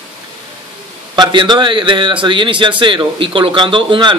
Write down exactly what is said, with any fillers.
Partiendo desde la cedilla inicial cero y colocando un alfa